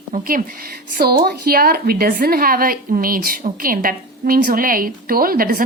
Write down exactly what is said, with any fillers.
Okay, so here we doesn't have a image. Okay, that means only I told that doesn't